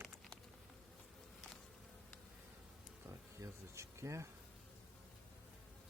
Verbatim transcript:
Так, язички.